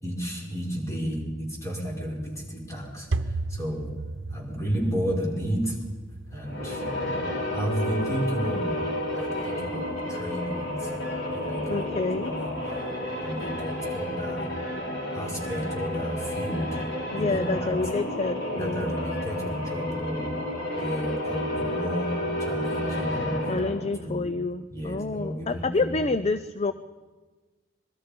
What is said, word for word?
each each day. It's just like a repetitive task. So I'm really bored on it, and I've been thinking of like taking up trainings, you know, Okay. in that other aspect or other field, you Yeah, know, that are that related. that are Mm. related to the job role. Yeah, that would be more challenging and Challenging for you. yes, that Oh, would be have, have you been more. in this role